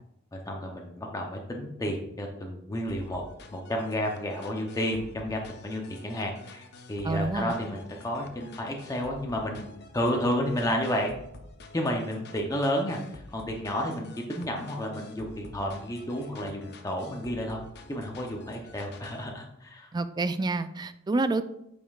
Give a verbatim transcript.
Rồi xong rồi mình bắt đầu mới tính tiền cho từng nguyên liệu một, một trăm gam gạo bao nhiêu tiền, một trăm gam thịt bao nhiêu tiền chẳng hạn. Thì, Ừ, ờ, đúng sau rồi. đó thì mình sẽ có trên file Excel á, nhưng mà mình thường thường thì mình làm như vậy, nhưng mà mình tiền nó lớn nha, còn tiền nhỏ thì mình chỉ tính nhẩm hoặc là mình dùng điện thoại mình ghi chú hoặc là dùng sổ mình ghi lại thôi, chứ mình hông có dùng file Excel. OK nha. Đúng là đôi